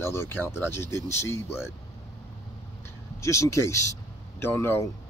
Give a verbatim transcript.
another account that I just didn't see, but just in case, don't know.